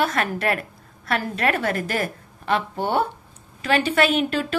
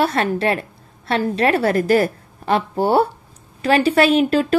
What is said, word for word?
Hundred hundred வருது. அப்போ twenty-five into two